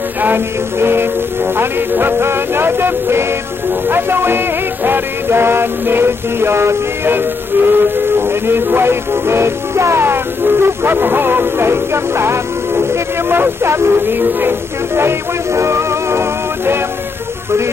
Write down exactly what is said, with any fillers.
And he came, and he took another peep, and the way he carried on made the audience weep. And his wife said, Sam, you come home like a man. If you must have seen things you say we do them. But he